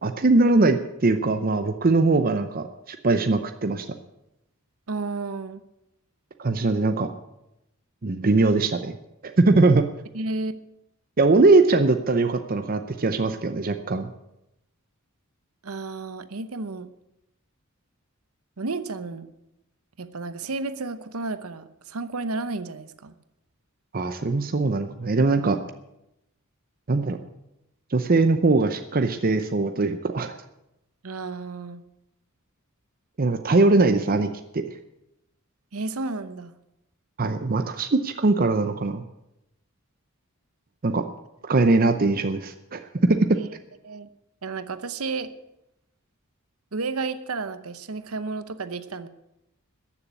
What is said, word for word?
当てにならないっていうか、まあ僕の方がなんか失敗しまくってましたっああ、て感じなんで、なんか、うん微妙でしたね。えー、いや、お姉ちゃんだったらよかったのかなって気がしますけどね、若干。ああ、えーでも、お姉ちゃん、やっぱなんか性別が異なるから参考にならないんじゃないですか。ああ、それもそうなのかな。えでもなんか、なんだろう。女性の方がしっかりしてそうというか、ああ、いや、なんか頼れないです、兄貴って。えー、そうなんだ。はい。まあ、年近いからなのかな。なんか、使えねえなって印象です。えー、いや、なんか私、上が行ったらなんか一緒に買い物とかできたんだ。